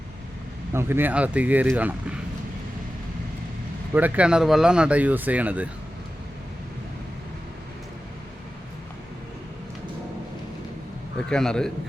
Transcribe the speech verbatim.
നമുക്കിനി അകത്തേക്ക് കയറി കാണാം. ഇവിടെ കിണർ വെള്ളമാണ് കേട്ടോ യൂസ് ചെയ്യണത്. കിണർ